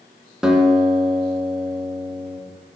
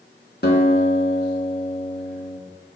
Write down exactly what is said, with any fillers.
(no speech)